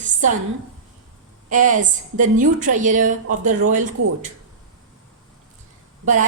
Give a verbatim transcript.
son as the new treasurer of the royal court. But I